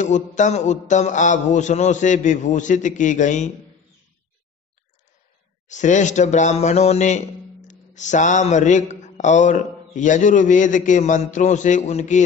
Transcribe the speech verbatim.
उत्तम उत्तम आभूषणों से विभूषित की गईं। श्रेष्ठ ब्राह्मणों ने साम, ऋक् और यजुर्वेद के मंत्रों से उनकी